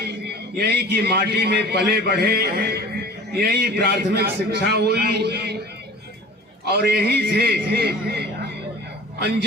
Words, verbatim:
यहीं की माटी में पले बढ़े, यही प्राथमिक शिक्षा हुई और यहीं से